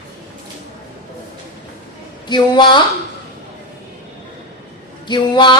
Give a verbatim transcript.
किंवा किंवा